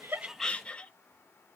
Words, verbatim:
(no speech)